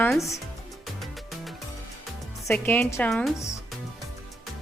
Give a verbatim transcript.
chance, second chance,